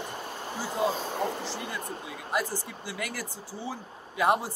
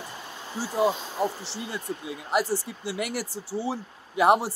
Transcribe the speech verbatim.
Güter auf die Schiene zu bringen. Also es gibt eine Menge zu tun. Wir haben uns